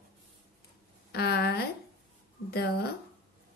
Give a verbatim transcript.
are the